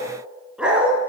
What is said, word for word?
(no speech)